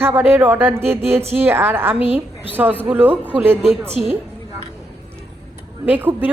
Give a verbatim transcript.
খাবারের অর্ডার দিয়ে দিয়েছি আর আমি সসগুলো খুলে দেখছি। মেয়ে খুব